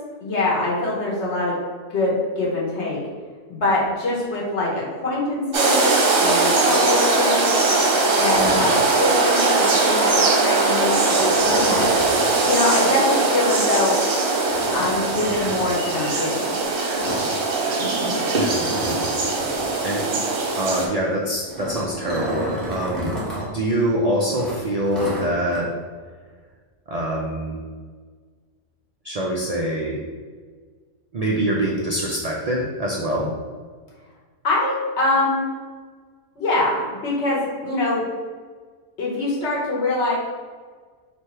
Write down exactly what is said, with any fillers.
Yeah, I feel there's a lot of good give and take, but just with, like, acquaintances and coworkers and, like, coworkers who have friends with roommates, you know, it doesn't feel as though I'm giving more than I'm getting. And uh, yeah, that's that sounds terrible. Um, do you also feel that, um, shall we say, maybe you're being disrespected as well? I, um, yeah, because, you know, if you start to realize